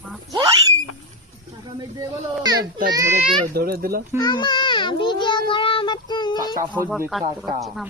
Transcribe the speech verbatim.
ধরে দিল